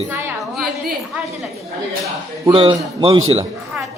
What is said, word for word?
कुठं मविशीला